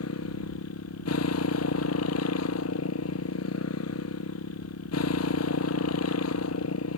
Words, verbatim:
(no speech)